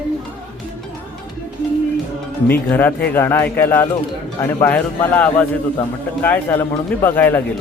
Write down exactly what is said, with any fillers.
मी घरात हे गाणं ऐकायला आलो आणि बाहेरून मला आवाज येत होता. म्हटलं काय झालं म्हणून मी बघायला गेलो.